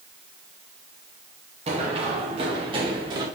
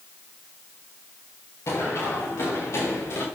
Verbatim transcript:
(no speech)